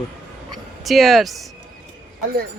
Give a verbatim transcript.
Cheers.